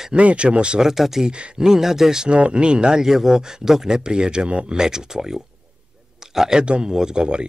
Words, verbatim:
Nećemo svrtati ni na desno, ni na ljevo, dok ne prijeđemo među tvoju. A Edom mu odgovori: